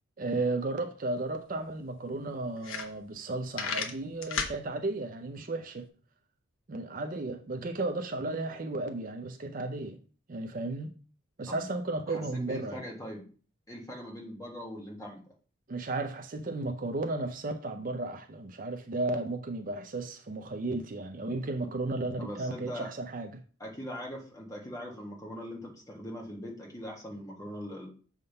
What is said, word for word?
آه، جربت جربت اعمل مكرونه بالصلصه عادي. آه، كانت عاديه يعني، مش وحشه. عاديه بس كده كده، ما اقدرش اقول عليها حلوه قوي يعني، بس كانت عاديه يعني، فاهمني. بس طب حاسس إن أنا ممكن اطلبها من حسيت بايه بره الفرق يعني. طيب؟ ايه الفرق ما بين بره واللي انت عملتها؟ مش عارف، حسيت ان المكرونه نفسها بتاع بره احلى. مش عارف، ده ممكن يبقى احساس في مخيلتي يعني، او يمكن المكرونه اللي انا طب جبتها بس ما كانتش انت احسن حاجه. اكيد عارف انت اكيد عارف المكرونه اللي انت بتستخدمها في البيت اكيد احسن من المكرونه اللي